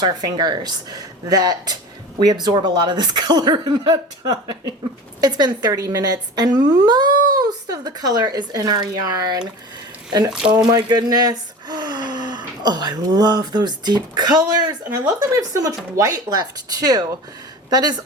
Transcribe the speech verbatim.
our fingers that we absorb a lot of this color in that time. It's been thirty minutes and most of the color is in our yarn. And oh my goodness. Oh, I love those deep colors. And I love that we have so much white left too. That is